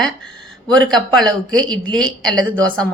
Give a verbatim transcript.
ஒரு கப் அளவுக்கு இட்லி அல்லது தோசை